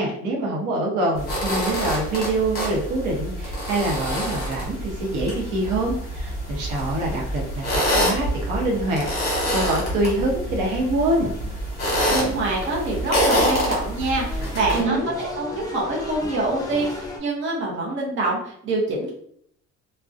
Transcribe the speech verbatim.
Nếu mà hổng có ở gần, khi muốn gọi video ngay là cố định, hay là gọi lúc nào rảnh thì sẽ dễ duy trì hơn. Mình sợ là đặt lịch là chặt quá thì khó linh hoạt, mà gọi tùy hứng thì lại hay quên. Linh hoạt á thì rất là quan trọng nha. Bạn á có thể không thích một cái khung giờ ưu tiên, nhưng á mà vẫn linh động, điều chỉnh